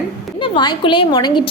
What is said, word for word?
என்ன வாய்க்குள்ளேயே முடங்கிட்டு